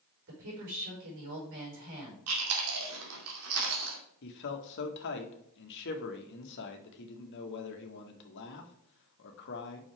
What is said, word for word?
The paper shook in the old man's hand. He felt so tight and shivery inside that he didn't know whether he wanted to laugh or cry